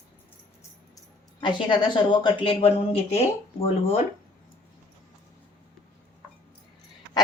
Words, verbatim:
असे आता सर्व कटलेट बनवून घेते गोल गोल.